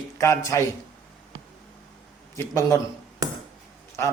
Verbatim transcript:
การชัยจิตเมืองนนท์